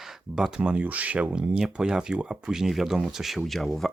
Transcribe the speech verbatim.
Batman już się nie pojawił, a później wiadomo, co się działo.